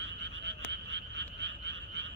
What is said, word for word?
(no speech)